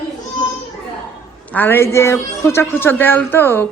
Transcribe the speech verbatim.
আর এই যে খোঁচা খোঁচা দেয়াল তো